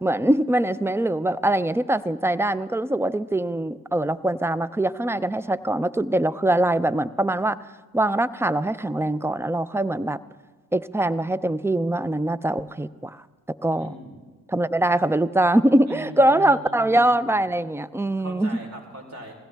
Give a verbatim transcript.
เหมือน management หรือแบบอะไรอย่างเงี้ยที่ตัดสินใจได้มันก็รู้สึกว่าจริงๆเออเราควรจะมาเคลียร์ข้างในกันให้ชัดก่อนว่าจุดเด่นเราคืออะไรแบบเหมือนประมาณว่าวางรากฐานเราให้แข็งแรงก่อนแล้วเราค่อยเหมือนแบบ expand ไปให้เต็มที่ว่าอันนั้นน่าจะโอเคกว่า แต่ก็ทำอะไรไม่ได้ค่ะเป็นลูกจ้าง ก็ต้องทำตามยอดไปอะไรอย่างเงี้ยอืเข้ามใจครับเข้าใจ